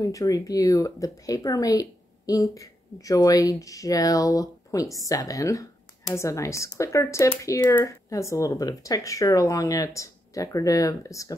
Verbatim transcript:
I'm going to review the Papermate Ink Joy Gel point seven. Has a nice clicker tip here. Has a little bit of texture along it. Decorative. It's got